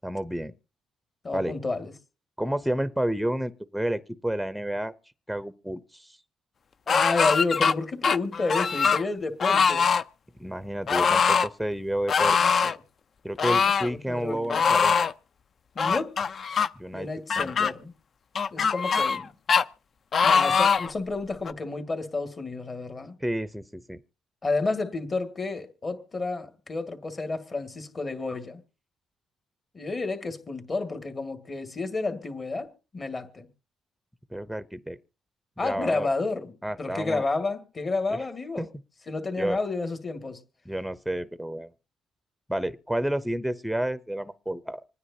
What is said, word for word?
Estamos bien. Estamos Vale. puntuales. ¿Cómo se llama el pabellón en el que juega el equipo de la N B A Chicago Bulls? Ay, amigo, pero ¿por qué pregunta eso? Y todavía el deporte. Imagínate, yo tampoco sé y veo deporte. Creo que el Weekend Low Nope. United United Center. Es como que... Ah, son, son preguntas como que muy para Estados Unidos, la verdad. Sí, sí, sí, sí. Además de pintor, ¿qué otra, qué otra cosa era Francisco de Goya? Yo diré que escultor, porque como que si es de la antigüedad, me late. Creo que arquitecto. Ah, Grabador. grabador. Ah, ¿Pero qué estábamos. grababa? ¿Qué grababa, amigo? Si no tenían Yo, audio en esos tiempos. yo no sé, pero bueno. Vale. ¿Cuál de las siguientes ciudades es la más poblada?